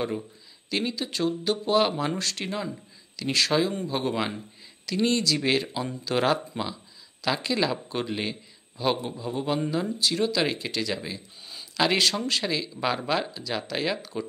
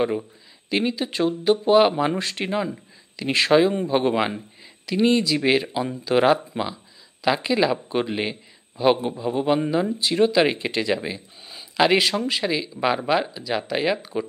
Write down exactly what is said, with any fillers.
করো। তিনি তো চৌদ্দ পোয়া মানুষটি নন, তিনি স্বয়ং ভগবান, তিনি জীবের অন্তরাত্মা। তাকে লাভ করলে ভগ ভববন্ধন চিরতরে কেটে যাবে, আর এ সংসারে বারবার যাতায়াত করতে